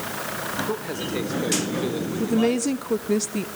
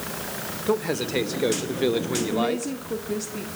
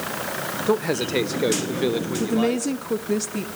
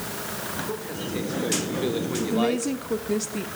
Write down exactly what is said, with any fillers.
Don't hesitate to go to the village when you like. With amazing quickness, the